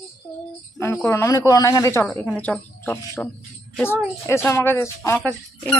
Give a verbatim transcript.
করো না, অমনি করো না, এখান থেকে চলো, এখানে চল চল চল এসো আমার কাছে, আমার কাছে এখানে